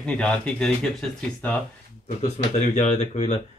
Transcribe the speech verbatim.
Všechny dárky, které je přes tři sta, proto jsme tady udělali takovýhle